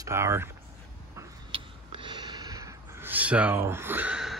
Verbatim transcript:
power. So